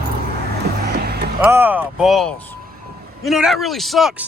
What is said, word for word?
Ah, balls. You know, that really sucks.